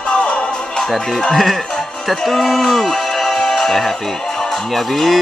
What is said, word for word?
Tattoo. Tattoo. Saya happy. Nyabi.